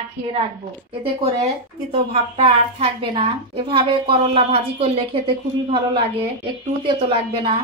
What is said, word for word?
মাখিয়ে রাখবো, এতে করে তিতো ভাবটা আর থাকবে না। এভাবে করলা ভাজি করলে খেতে খুবই ভালো লাগে, একটু তেতো লাগবে না।